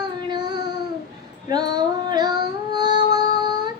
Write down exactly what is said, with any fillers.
પ્રાણ પ્રળવા